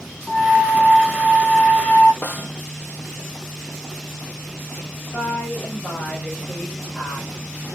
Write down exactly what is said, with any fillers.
By and by, they chased past